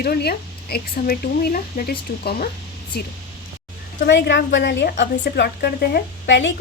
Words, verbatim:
Zero लिया, x हमें to मिला, that is two comma zero. तो मैंने ग्राफ बना लिया, अब इसे प्लॉट करते हैं। पहले